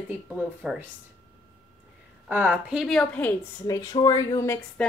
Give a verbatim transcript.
deep blue first. Uh, P B O paints, make sure you mix them